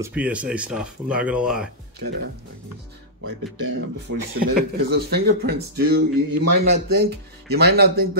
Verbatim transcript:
It's P S A stuff, I'm not gonna lie. Gotta like, wipe it down before you submit it, because those fingerprints do, you, you might not think, you might not think that